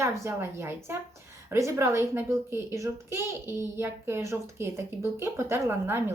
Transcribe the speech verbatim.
Я взяла яйця, розібрала їх на білки і жовтки, і як жовтки, так і білки потерла на мілку.